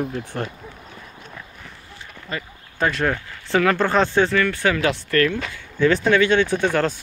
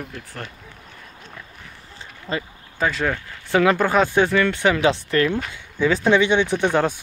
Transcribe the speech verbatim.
Takže jsem na procházce s mým psem Dustym. Kdybyste neviděli, co to je za rostlinu.